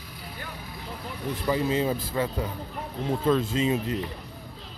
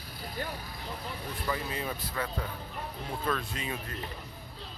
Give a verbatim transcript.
Esse painel, uma bicicleta, um motorzinho de